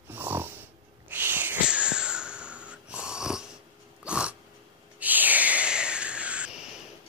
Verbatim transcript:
(no speech)